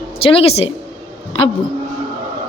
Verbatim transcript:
চলে গেছে আব্বু?